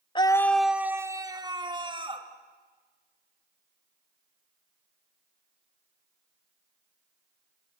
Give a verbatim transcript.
(no speech)